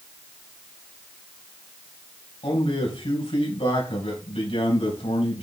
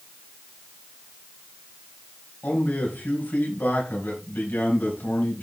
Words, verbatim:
Only a few feet back of it began the thorny